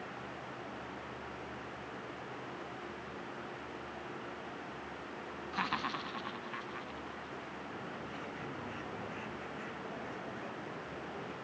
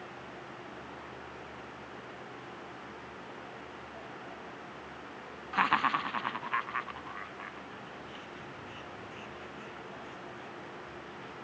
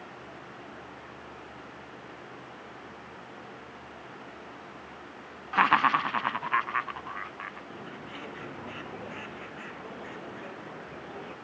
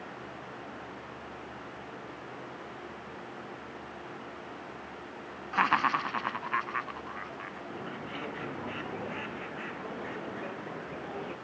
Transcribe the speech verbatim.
(no speech)